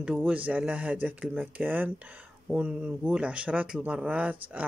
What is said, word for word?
ندوز على هذاك المكان ونقول عشرات المرات